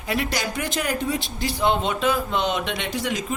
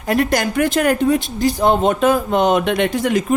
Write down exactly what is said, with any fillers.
and the temperature at which this uh, water uh, that is the liquid